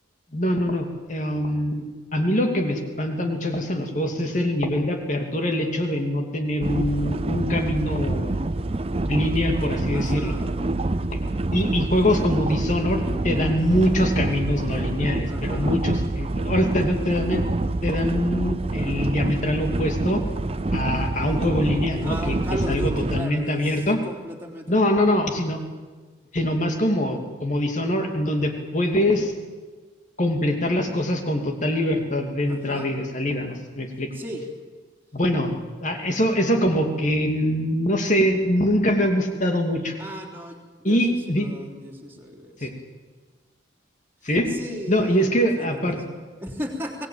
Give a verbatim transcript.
No, no, no. Em, a mí lo que me espanta muchas veces en los juegos es el nivel de apertura, el hecho de no tener un, un camino lineal, por así decirlo. Y, y juegos como Dishonored te dan muchos caminos no lineales, pero muchos. eh, Ahora te, dan, te dan el, te dan el diametral opuesto a, a un juego lineal, ¿no? Que, Ah, que es algo algo totalmente lineal, abierto. sí, completamente. No, no, no, sino, sino más como, como Dishonored, en donde puedes completar las cosas con total libertad de entrada y de Ajá, salida, no sé si me explico. sí. Bueno, ah, eso, eso como que, no sé, nunca me ha gustado mucho. Ah, no, yo sí Y, soy, di- yo sí soy de eso. sí, ¿sí? Sí, No, y es que aparte,